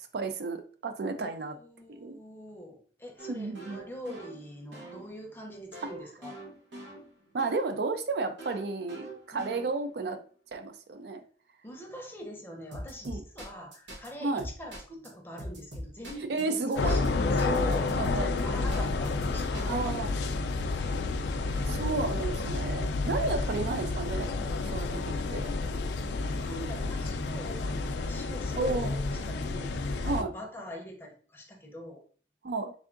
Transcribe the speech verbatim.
スパイス集めたいなっていう。おー。え、それ、まあ、料理のどういう感じに作るんですか？まあでもどうしてもやっぱりカレーが多くなっちゃいますよね。難しいですよね。私うん。実はカレーはい。一から作ったことあるんですけど、全然えー、すごい。難しいんですよ。なかったです。ああ、そうなんですね。何が足りないんですかね、そういう時って。とにかく一度塩おお、少なめにしたらいいんですけど、バはター入れたりとかしたけど、い。は